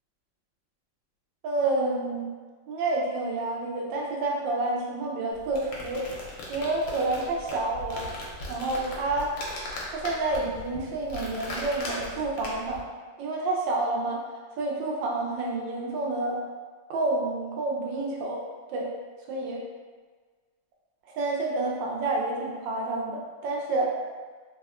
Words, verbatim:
嗯，应该也挺有压力的，但是在荷兰情况比较特殊，因为荷兰太小了，然后它它现在已经是一种严重的住房上，因为太小了嘛，所以住房很严重的供供不应求，对，所以现在这边的房价也挺夸张的，但是